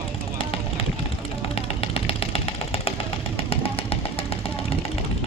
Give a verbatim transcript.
(no speech)